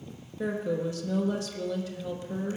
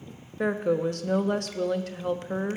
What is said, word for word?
Berko was no less willing to help her